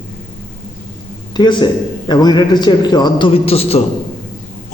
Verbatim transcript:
ঠিক আছে, এবং এটা হচ্ছে কি অর্ধবৃত্তস্থ